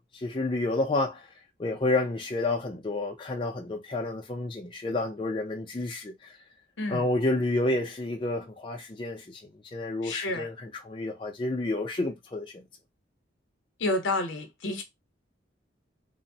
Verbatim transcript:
其实旅游的话，也会让你学到很多，看到很多漂亮的风景，学到很多人文知识。嗯，嗯。我觉得旅游也是一个很花时间的事情，你现在如果时是。间很充裕的话，其实旅游是个不错的选择。有道理，的确